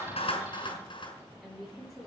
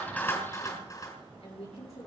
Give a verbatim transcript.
and we can